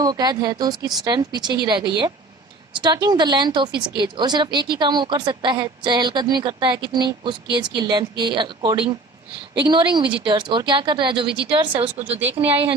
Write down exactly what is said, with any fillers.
वो कैद है तो उसकी स्ट्रेंथ पीछे ही रह गई है। Stocking the length of his cage, और सिर्फ एक ही काम वो कर सकता है, चहलकदमी करता है कितनी, उस केज की लेंथ के अकॉर्डिंग। इग्नोरिंग विजिटर्स, और क्या कर रहा है, जो विजिटर्स है उसको जो देखने आए हैं